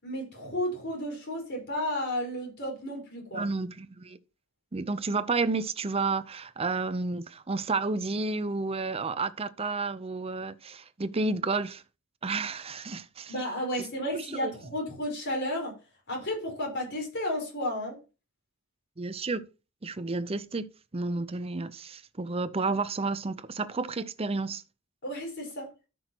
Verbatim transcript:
Mais trop, trop de choses, c'est pas le top non plus, Pas quoi. non plus, oui. Oui, donc tu vas pas aimer si tu vas euh, en Saoudie ou euh, à Qatar ou euh, les pays de Golfe. Bah ah ouais, C'est c'est vrai que plus s'il y a chaud. trop, trop de chaleur, après, pourquoi pas tester en soi, hein? Bien sûr, il faut bien tester à un moment donné euh, pour, euh, pour avoir son, son- sa propre expérience. Ouais, c'est ça.